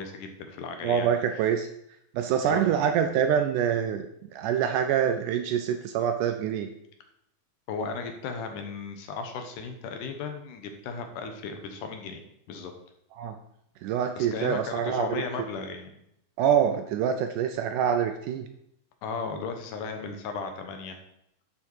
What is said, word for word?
كويسة جدًا في آه، العجليات. ماركة كويسة، بس أسعار آه. العجل تقريبًا أقل حاجة range ستة، سبعة آلاف جنيه. هو أنا جِبتها من س عشر سنين تقريبًا، جِبتها بألف بتسعمية جنيه بالضبط. آه، بس دلوقتي تلاقي كلامك كان أسعارها عالية تسعمية بكتير. مبلغ يعني. آه، دلوقتي هتلاقي سعرها أعلى بكتير. آه، دلوقتي سعرها يعمل سبعة، تمانية.